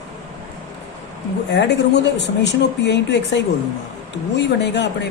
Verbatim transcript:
add करूँगा तो summation of P I into x आई बोलूँगा, तो वही बनेगा अपने